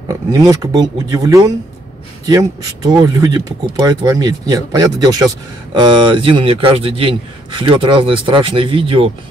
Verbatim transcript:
Немножко был удивлен тем, что люди покупают в Америке. Нет, понятное дело, сейчас э, Зина мне каждый день шлет разные страшные видео